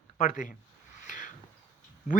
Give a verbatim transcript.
पढ़ते हैं।